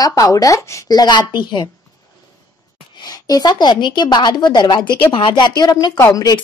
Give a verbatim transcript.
का पाउडर लगाती है। ऐसा करने के बाद वो दरवाजे के बाहर जाती है और अपने कॉमरेड्स